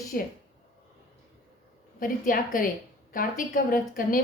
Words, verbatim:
परित्याग करें। कार्तिक का व्रत करने